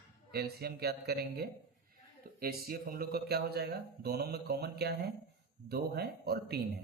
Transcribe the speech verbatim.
LCM ज्ञात करेंगे तो एचसीएफ हम लोग का क्या हो जाएगा, दोनों में कॉमन क्या है, दो है और तीन है,